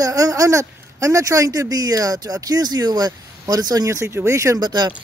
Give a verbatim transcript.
I'm not I'm not trying to be uh, to accuse you uh, what is on your situation, but uh,